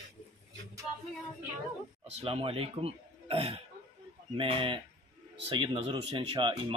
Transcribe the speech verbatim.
अस्सलामु अलैकुम। मैं सैयद नज़र हुसैन शाह